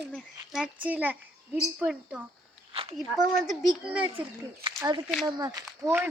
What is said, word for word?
மேட்சில் win பண்ணிட்டோம். இப்போ வந்து பிக் மேட்ச் இருக்குது, அதுக்கு நம்ம போய்